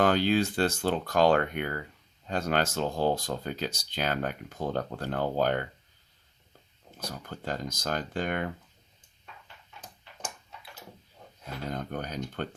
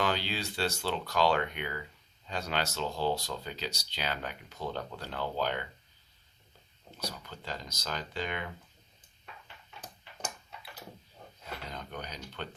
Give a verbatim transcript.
I'll use this little collar here. It has a nice little hole, so if it gets jammed, I can pull it up with an L wire. So I'll put that inside there. And then I'll go ahead and put